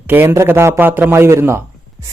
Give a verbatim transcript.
കേന്ദ്ര കഥാപാത്രമായി വരുന്ന